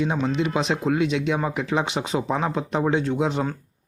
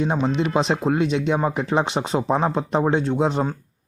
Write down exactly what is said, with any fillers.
ના મંદિર પાસે ખુલ્લી જગ્યામાં કેટલાક શખ્સો પાના પત્તા વડે જુગાર રમ